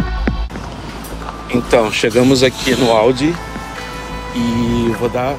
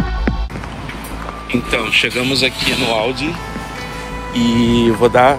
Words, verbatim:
Então, chegamos aqui no Aldi e vou dar